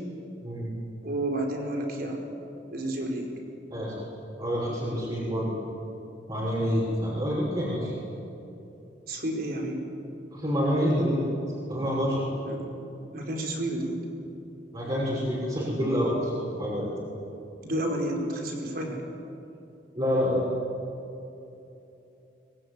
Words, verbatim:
وبعدين يقول لك يلا this is your league. ماشي، أقول لك يكسبوا سويب برضه مع ميامي هيت، أقول الاتنين ماشي. سويب إيه يا عم؟ خسر مع ميامي هيت ألفين وحداشر. ما كانش سويب دول. ما كانش سويب، خسر في الدور الأول. الدور الأول إيه؟ خسر في الفاينل. لا لا لا